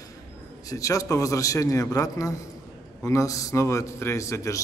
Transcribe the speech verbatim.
Сейчас по возвращении обратно у нас снова этот рейс задержался.